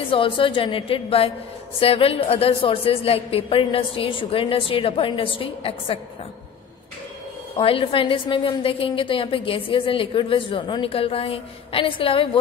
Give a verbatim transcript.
is also generated by several other sources like paper industry, sugar industry, rubber industry, et cetera. Oil refineries में भी हम देखेंगे तो यहाँ पे गैसियस एंड लिक्विड वेस्ट दोनों निकल रहा है एंड इसके अलावा